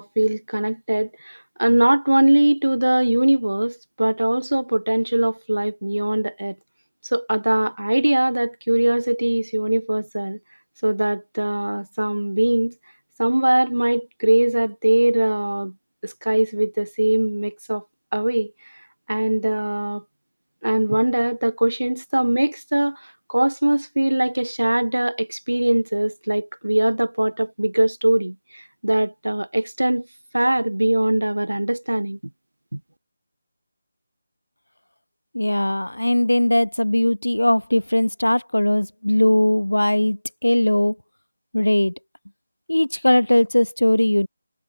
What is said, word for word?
feel connected uh, not only to the universe but also potential of life beyond the earth. So uh, the idea that curiosity is universal, so that uh, some beings somewhere might graze at their uh, skies with the same mix of awe and uh, and wonder, the questions that makes the cosmos feel like a shared uh, experiences, like we are the part of bigger story that uh, extend far beyond our understanding. Yeah, and then that's a beauty of different star colors: blue, white, yellow, red. Each color tells a story.